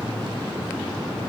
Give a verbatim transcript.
(no speech)